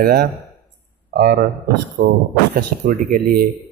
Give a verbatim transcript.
और उसको उसका सिक्योरिटी के लिए